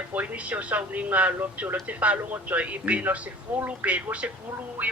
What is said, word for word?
po ini sio sau linga lo tu lo te falo ngo toi i pe no se fulu pe lo se fulu